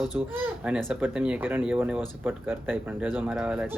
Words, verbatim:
છું અને સપોર્ટ તમે કરો ને એવો ને એવો સપોર્ટ કરતા પણ રહેજો મારા વાલા.